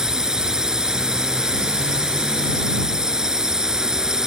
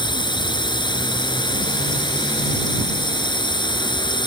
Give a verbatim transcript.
(no speech)